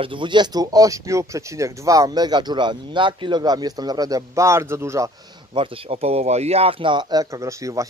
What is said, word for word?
dwadzieścia osiem przecinek dwa megajoule na kilogram. Jest to naprawdę bardzo duża wartość opałowa jak na ekogroszki właśnie.